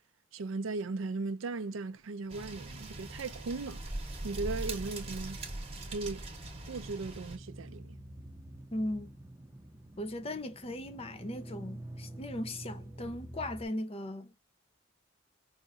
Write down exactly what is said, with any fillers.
喜欢在阳台上面站一站，看一下外面，我觉得太空了。你觉得有没有什么可以布置的东西在里面？嗯，我觉得你可以买那种那种小灯挂在那个